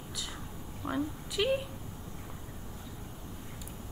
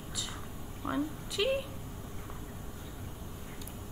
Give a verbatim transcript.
twenty.